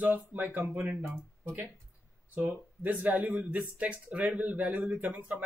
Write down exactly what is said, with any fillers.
of my component now. Okay, so this value will, this text red will value will be coming from my